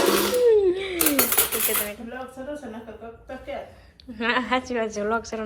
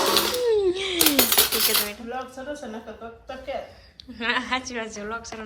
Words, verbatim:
સાચી વાત છે વ્લોગ